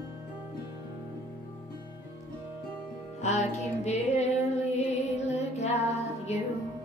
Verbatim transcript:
I can barely look at you.